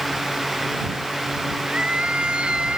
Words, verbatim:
(no speech)